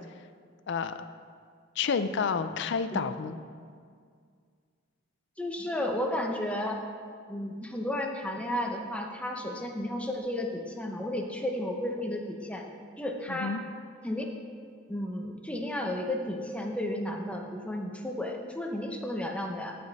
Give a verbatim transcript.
呃劝告开导呢？就是我感觉，嗯，很多人谈恋爱的话，他首先肯定要设置一个底线嘛，我得确定我闺蜜的底线，就是他嗯哼。肯定，嗯，就一定要有一个底线对于男的，比如说你出轨，出轨肯定是不能原谅的呀。